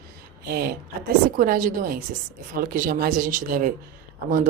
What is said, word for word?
é, até se curar de doenças. Eu falo que jamais a gente deve abandonar